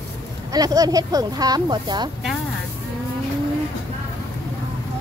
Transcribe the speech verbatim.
อันนั้นคือเอิ้นเฮ็ดเพิ่งทามบ่จ๊ะจ้า